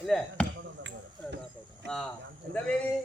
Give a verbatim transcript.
അല്ലേ? ആ എന്താ പേര്?